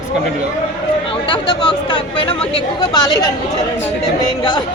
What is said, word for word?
Out of the box కాకపోయినా మాకు ఎక్కువగా బాలే కనిపించారండి అంతే మెయిన్గా.